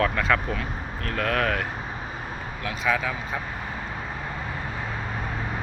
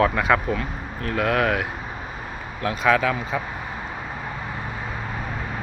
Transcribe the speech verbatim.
อดนะครับผมนี่เลยหลังคาดำครับ